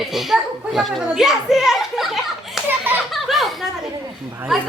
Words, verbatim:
ভাই